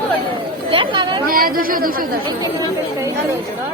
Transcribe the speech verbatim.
দুশো দুশো